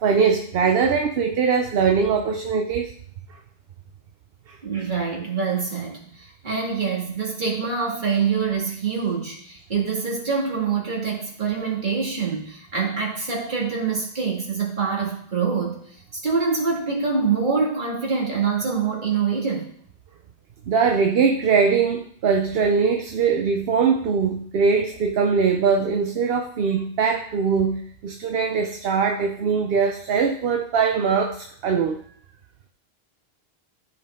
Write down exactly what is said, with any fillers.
punished rather than treated as learning opportunities. Right, well said. And yes, the stigma of failure is huge. If the system promoted the experimentation and accepted the mistakes as a part of growth, students would become more confident and also more innovative. The rigid grading culture needs re- reform too. Grades become labels instead of feedback tools. Students start defining their self worth by marks alone.